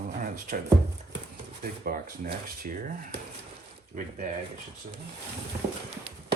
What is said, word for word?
All right, let's try the big box next here. Big bag, I should say.